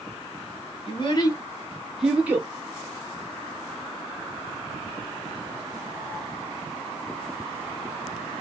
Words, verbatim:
You ready? Here we go.